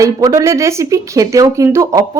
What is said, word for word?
এই পটলের রেসিপি খেতেও কিন্তু অপ